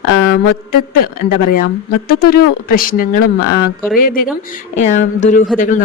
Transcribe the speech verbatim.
മൊത്തത്ത് എന്താ പറയുക മൊത്തത്തൊരു പ്രശ്നങ്ങളും കുറേയധികം ദുരൂഹതകൾ